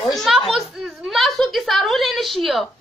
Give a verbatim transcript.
ما خو ما څوک یې څارلی نه شي.